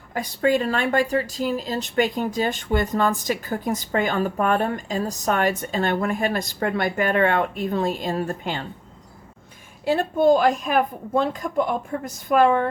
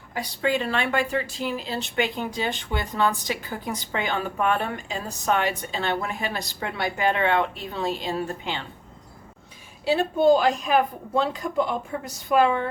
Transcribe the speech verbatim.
I sprayed a nine by thirteen inch baking dish with nonstick cooking spray on the bottom and the sides, and I went ahead and I spread my batter out evenly in the pan. In a bowl I have one cup of all-purpose flour,